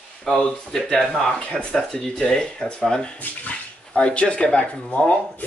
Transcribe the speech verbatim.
Old stepdad Mark had stuff to do today. That's fun. I just got back from the mall.